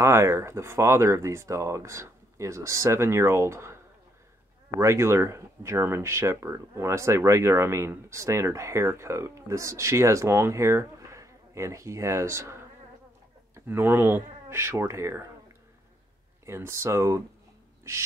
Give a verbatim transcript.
Tyre, the father of these dogs, is a seven-year-old regular German Shepherd. When I say regular, I mean standard hair coat. This, she has long hair, and he has normal short hair. And so